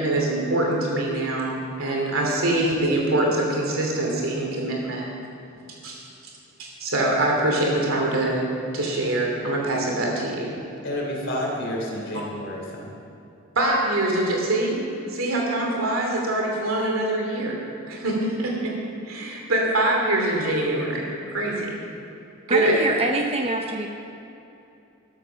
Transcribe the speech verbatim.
and is important to me now, and I see the importance of consistency and commitment. So I appreciate the time to, to share. I'm going to pass it back to you. It'll be five years in January, so. Five years, and just see, see how time flies? It's already flown another year. But five years in January, crazy. I didn't hear anything after you.